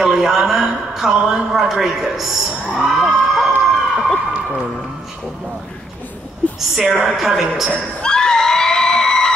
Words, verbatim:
Ileana Cohen Rodriguez. Sarah Covington.